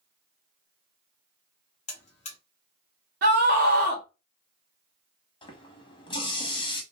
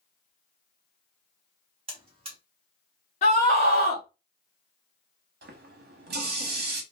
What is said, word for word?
(no speech)